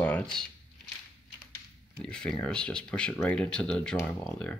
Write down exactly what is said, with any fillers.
sides. Your fingers just push it right into the drywall there.